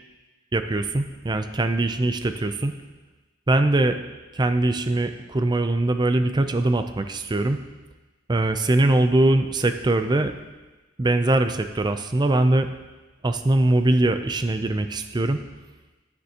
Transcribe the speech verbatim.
yapıyorsun. Yani kendi işini işletiyorsun. Ben de kendi işimi kurma yolunda böyle birkaç adım atmak istiyorum. Ee, senin olduğun sektörde benzer bir sektör aslında. Ben de aslında mobilya işine girmek istiyorum.